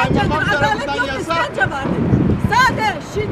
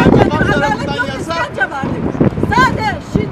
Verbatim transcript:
Bence adalet yok, işkence var. Sadece